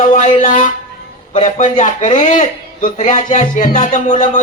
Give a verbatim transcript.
व्हायला प्रपंच करीत दुसऱ्याच्या शेतात मुलं